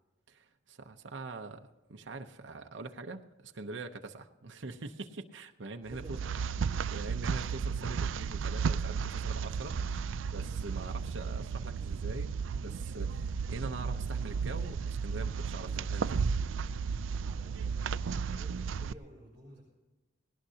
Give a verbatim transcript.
ساعة ساعة مش عارف أقول لك حاجة، اسكندرية كانت أسعى. مع إن هنا بتوصل مع إن هنا بتوصل سالب اتنين وتلاتة وساعات بتوصل عشرة. بس ما أعرفش أشرح لك إزاي. بس هنا أنا أعرف أستحمل الجو، اسكندرية ما كنتش أعرف أستحمل الجو.